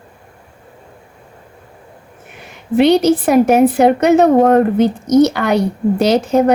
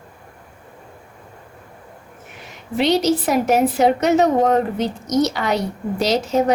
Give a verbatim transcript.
Read each sentence, circle the word with E I that have a